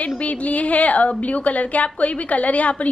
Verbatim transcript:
बीड लिए है blue colour के, आप कोई भी कलर यहाँ पर